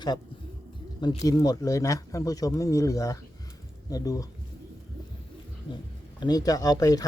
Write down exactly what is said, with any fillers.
ครับมันกินหมดเลยนะท่านผู้ชมไม่มีเหลือมาดูอันนี้จะเอาไปท